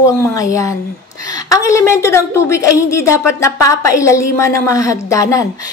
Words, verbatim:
ang mga yan. Ang elemento ng tubig ay hindi dapat napapailaliman ng mga hagdanan.